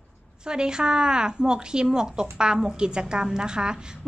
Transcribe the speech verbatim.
สวัสดีค่ะหมวกทีมหมวกตกปลาหมวกกิจกรรมนะคะ